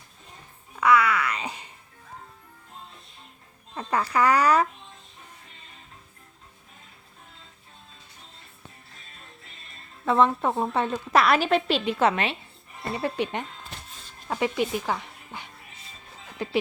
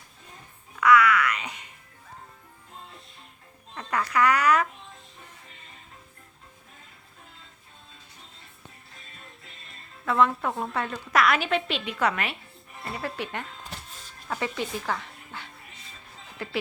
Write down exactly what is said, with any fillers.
อ่ายอัตตาครับระวังตกลงไปลูกแต่อันนี้ไปปิดดีกว่าไหมอันนี้ไปปิดนะเอาไปปิดดีกว่าไปปิด